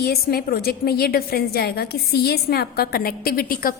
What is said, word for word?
C S में project में ये डिफरेंस जाएगा कि सी एस में आपका कनेक्टिविटी का